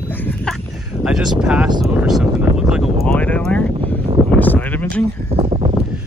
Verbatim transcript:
I just passed over something that looked like a walleye down there on my side imaging.